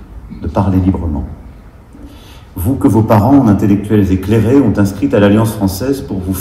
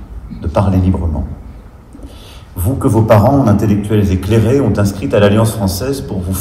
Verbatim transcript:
de parler librement. Vous que vos parents, intellectuels éclairés, ont inscrite à l'Alliance française pour vous